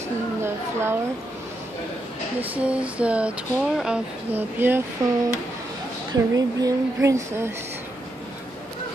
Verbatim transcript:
The flower. This is the tour of the beautiful Caribbean princess.